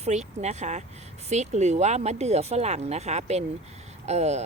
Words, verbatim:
ฟริกนะคะฟิกหรือว่ามะเดื่อฝรั่งนะคะเป็นเอ่อ